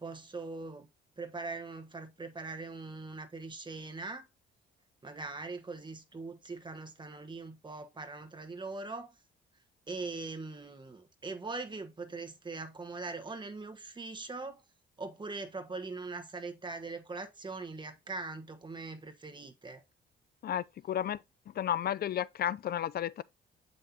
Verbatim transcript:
posso preparare un- far preparare un- una periscena, magari così stuzzicano, stanno lì un po', parlano tra di loro e, mm, e voi vi potreste accomodare o nel mio ufficio oppure proprio lì in una saletta delle colazioni, lì accanto, come preferite. Eh, sicuramente no, meglio lì accanto nella saletta